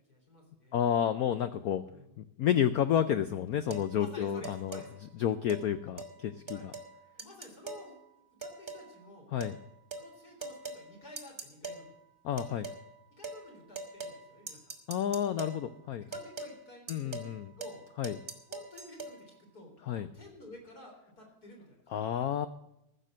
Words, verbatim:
ああ、もうなんかこう、目に浮かぶわけですもんね、その状況、まさにそれあの、そこです。じ情景というか、景色が。まさにそれを歌ってる人たちも、はい。その政党のそれぞれにかいがあって、にかい部分。ああ、はい。にかい部分に歌ってるんですよね、皆さん。ああ、なるほど、はい。歌ってる人はいっかいうんうんうん。を、はい。ほんとによく見て聞くと、はい。天の上から歌ってるみたいな感じなんですよ。ああ。